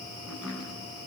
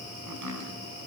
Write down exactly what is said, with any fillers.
(no speech)